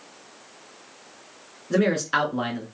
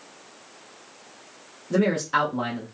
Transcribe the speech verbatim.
The merest outline of